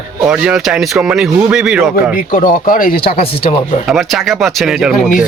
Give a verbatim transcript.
original Chinese company হুবেবি rocker rocker এই যে চাকা সিস্টেম আপনার আবার চাকা পাচ্ছেন এটার মধ্যে